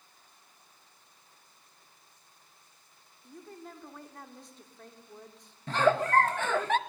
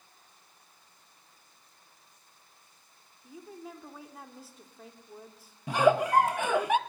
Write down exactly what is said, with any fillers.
Do you remember waiting on Mister Frank Woods?